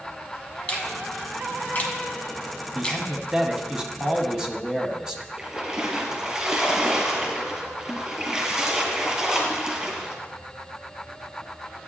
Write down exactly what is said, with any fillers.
The empathetic is always aware of this.